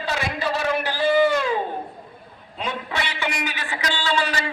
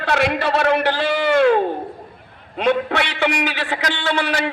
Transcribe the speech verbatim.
రెండవ రౌండ్ లో ముప్పై తొమ్మిది సెకండ్ల ముందంజ